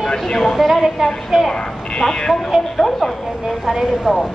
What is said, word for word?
載せられちゃってマスコミでどんどん宣伝されると